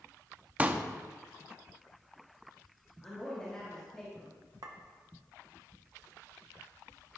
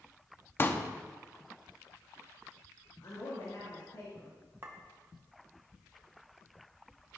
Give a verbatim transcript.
I'm going to have this paper.